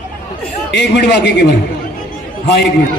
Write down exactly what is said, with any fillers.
एक मिनट बाकी के भाई, हाँ एक मिनट।